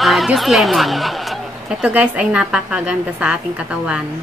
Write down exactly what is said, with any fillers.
uh, juice lemon. Ito guys ay napakaganda sa ating katawan.